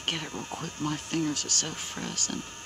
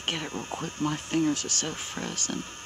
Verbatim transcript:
Get it real quick. My fingers are so frozen.